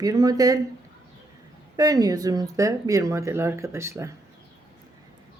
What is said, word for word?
bir model. Ön yüzümüzde bir model arkadaşlar.